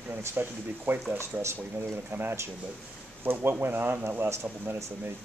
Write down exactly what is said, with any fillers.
don't expect it to be quite that stressful. You know they're going to come at you, but what, what went on in that last couple minutes that made